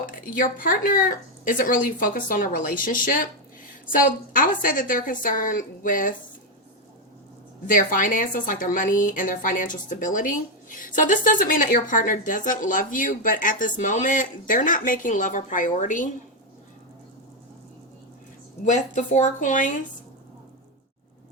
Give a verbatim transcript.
your partner isn't really focused on a relationship. So I would say that they're concerned with their finances, like their money and their financial stability. So this doesn't mean that your partner doesn't love you, but at this moment, they're not making love a priority with the Four of Coins.